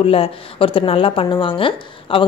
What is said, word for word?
உள்ள ஒருத்தர் நல்லா பண்ணுவாங்க அவங்க